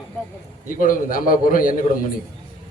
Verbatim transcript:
ఈ కూడా ఉంది, అంబాపురం ఇవన్నీ కూడా మునిగి